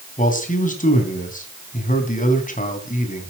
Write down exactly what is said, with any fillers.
Whilst he was doing this, he heard the other child eating.